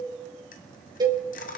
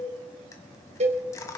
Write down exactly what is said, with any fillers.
(no speech)